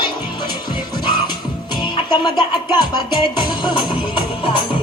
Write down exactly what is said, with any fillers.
Akan mag-aaka, bagay